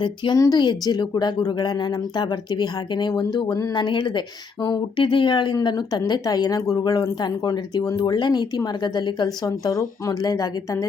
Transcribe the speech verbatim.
ಪ್ರತಿಯೊಂದು ಹೆಜ್ಜೆಲೂ ಕೂಡ ಗುರುಗಳನ್ನು ನಂಬ್ತಾ ಬರ್ತೀವಿ. ಹಾಗೆಯೇ ಒಂದು ಒಂದು ನಾನು ಹೇಳಿದೆ, ಹುಟ್ಟಿದಾಳಿಂದನೂ ತಂದೆ ತಾಯಿನ ಗುರುಗಳು ಅಂತ ಅಂದ್ಕೊಂಡಿರ್ತೀವಿ. ಒಂದು ಒಳ್ಳೆ ನೀತಿ ಮಾರ್ಗದಲ್ಲಿ ಕಲಿಸೋವಂಥವ್ರು ಮೊದಲನೇದಾಗಿ ತಂದೆ